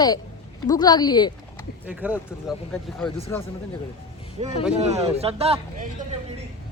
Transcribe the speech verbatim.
भूक लागलीये. खरंच आपण काहीतरी खाऊ दुसरं असं ना त्यांच्याकडे.